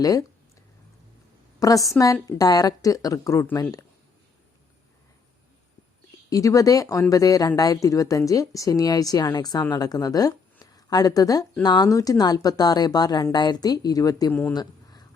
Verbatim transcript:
പ്രസ്മാൻ direct recruitment ഇരുപത് ഒൻപത് രണ്ടായിരത്തി ഇരുപത്തഞ്ച് ശനിയാഴ്ചയാണ് എക്സാം നടക്കുന്നത്. അടുത്തത് നാനൂറ്റി നാൽപ്പത്തി ആറ് ബാർ രണ്ടായിരത്തി ഇരുപത്തി മൂന്ന്